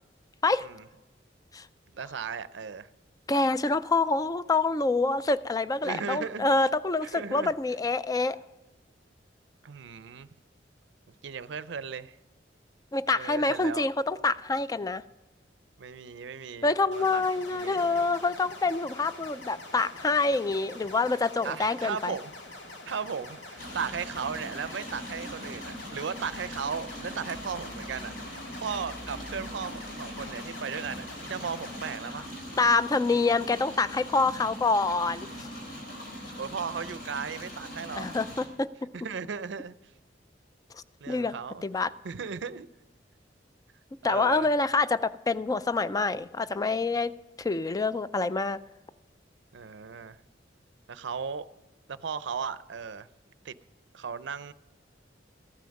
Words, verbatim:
ไปภาษาอ่ะเออแกฉันว่าพ่อเขาต้องรู้สึกอะไรบ้างแหละต้องเออต้องรู้สึกว่ามันมีเอ๊ะเอ๊ะอืมกินอย่างเพลิดเพลินเลยมีตัเออกให้ไหมเสร็จแล้วคนจีนเขาต้องตักให้กันนะไม่มีไม่มีเฮ้ยทำไมตักอะเธอเขาต้องเป็นสุภาพบุรุษแบบตักให้อย่างนี้หรือว่ามันจะโจ่งอ่ะแจ้งเกินไปถ้าผมถ้าผมตักให้เขาเนี่ยแล้วไม่ตักให้คนอื่นอะหรือว่าตักให้เขาแล้วตักให้พ่อผมเหมือนกันอ่ะพ่อกับเพื่อนพ่อผมสองคนเนี่ยที่ไปด้วยกันอะจะมองผมแปลกแล้วมั้งตามธรรมเนียมแกต้องตักให้พ่อเขาก่อน โอ้ยพ่อเขาอยู่ไกลไม่ตักให้หรอก เรื่องเลือกของเขา ปฏิบัติ เอแต่ว่าเออไม่เป็นไรอค่ะอาจจะแบบเป็นหัวสมัยใหม่อาจจะไม่ได้ถือเรื่องอะไรมากเออแล้วเขาแล้วพ่อเขาอ่ะเออติดเขานั่ง